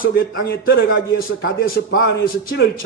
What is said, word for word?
속의 땅에 들어가기 위해서 가데스 바네에서 진을 쳐